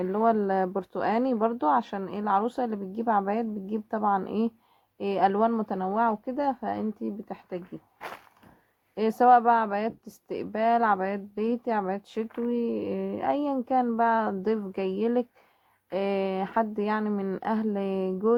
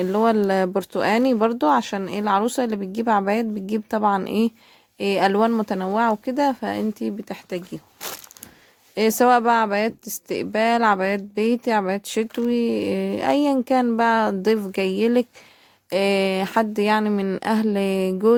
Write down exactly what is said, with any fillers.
اللي هو البرتقاني برضو، عشان ايه العروسة اللي بتجيب عبايات بتجيب طبعا ايه, إيه الوان متنوعة وكده، فانتي بتحتاجيه إيه سواء بقى عبايات استقبال، عبايات بيتي، عبايات شتوي، إيه ايا كان بقى ضيف جايلك، إيه حد يعني من اهل جوز